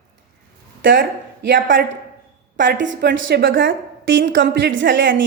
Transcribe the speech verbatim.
तर या पार्ट पार्टिसिपंट्सचे बघा तीन कंप्लीट झाले आणि